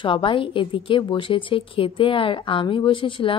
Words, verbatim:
সবাই এদিকে বসেছে খেতে আর আমি বসেছিলাম